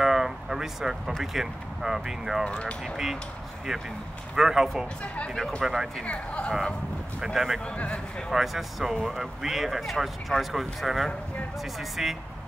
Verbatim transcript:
Um, Arisa Babikin, uh, being our M P P, he has been very helpful in the COVID nineteen uh, pandemic crisis. So uh, we at Charles Charles Cultural Center, C C C,